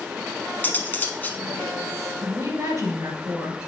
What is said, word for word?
Reimagining our core.